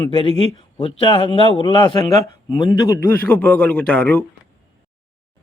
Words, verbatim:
పెరిగి ఉత్సాహంగా ఉల్లాసంగా ముందుకు దూసుకుపోగలుగుతారు.